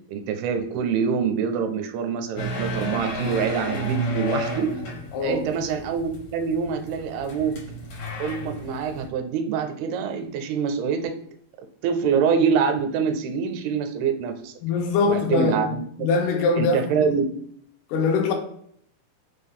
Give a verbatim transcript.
أنت فاهم، كل يوم بيضرب مشوار مثلًا تلاتة، أربعة كيلو بعيد عن البيت لوحده. آه. أنت مثلًا أول تاني يوم هتلاقي أبوك، أمك معاك هتوديك، بعد كده أنت شيل مسؤوليتك. طفل راجل عنده تمن سنين شيل مسؤولية نفسك بالضبط، واعتمد ده على نفسك. ده اللي كان أنت بيحصل. فاهم؟ كنا نطلع